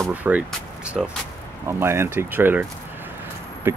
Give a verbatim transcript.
Harbor Freight stuff on my antique trailer.